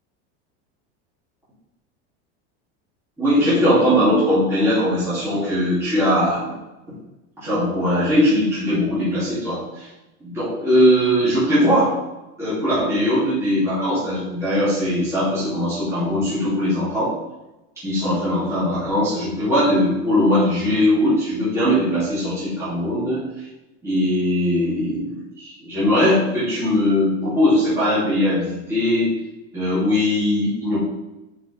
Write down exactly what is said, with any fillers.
Oui, j'ai pu entendre dans notre dernière conversation que tu as, tu as beaucoup voyagé, tu, tu t'es beaucoup déplacé, toi. Donc, euh, je prévois euh, pour la période des vacances, d'ailleurs, c'est, ça peut se commencer au Cameroun, surtout pour les enfants qui sont en train d'entrer en vacances. Je prévois de, pour le mois de juillet ou août, je veux bien me déplacer, sortir Cameroun. Et j'aimerais que tu me proposes, je sais pas, un pays à visiter, euh, oui,